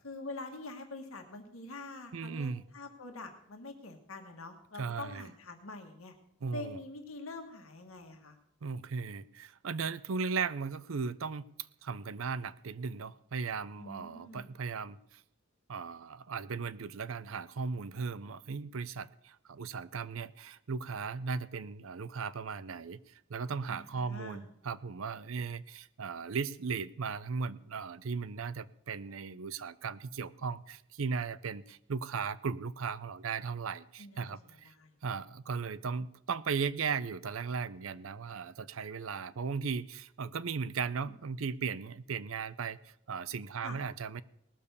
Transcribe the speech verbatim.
คือเวลาที่ย้ายบริษัทบางทีถ้า อืเขาเรียก อ ๆ ถ้า พรอดักต์ มันไม่เกี่ยงกันอะเนาะ เรใชาก็ต้องหา่ ฐานใหม่ อย่างเงี้ย อืตัวเองมีม วิธีเริ่มหายังไงอะคะ? โอเค อันนั้นช่วงแรก ๆ มันก็คือต้อง ทำการบ้านหนักนิดหนึ่งเนาะ พยายาม เออ่ือ พ ม พยายาม อ่า อาจจะเป็นวันหยุดแล้วกัน หาข้อมูลเพิ่มว่า เฮ้ย บริษัท อ อุตสาหกรรมเนี่ย ลูกค้าน่าจะเป็น อ่า ลูกค้าประมาณไหน แล้วก็ต้องหาอข้อมูลา ครับผมว่า เอ๊ อ่า ลิสต์ เรต มาทั้งหมด อ่า ที่มันน่าจะเป็นในอุตสาหกรรมที่เกี่ยวข้อง ที่น่าจะเป็นลูกค้า กลุ่มลูกค้าของเราได้เท่าไรที่น่นาะครับ จะได้ อ่า ก็เลยต้อง ต้องไปแยก ๆ อยู่ตอนแรก ๆ เหมือนกันนะว่า จะใช้เวลา เพราะบางที เอ่อ ก็มีเหมือนกันเนาะ บางทีเปลี่ยน เปลี่ยนงานไป อ่า สินค้าค่มันอาะ จจะไม่